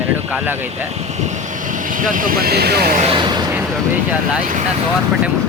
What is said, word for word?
ಎರಡು ಕಾಲಾಗೈತೆ. ಇಷ್ಟೊತ್ತು ಬಂದಿದ್ದು ಏನು ದೊಡ್ಡ ವಿಷಯ ಅಲ್ಲ. ಇನ್ನು ಸೋವಾರಪೇಟೆ ಮುಟ್ಟ